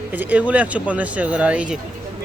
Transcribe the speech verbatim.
এই যে এগুলো একশো পঞ্চাশ টাকা করে। আর এই যে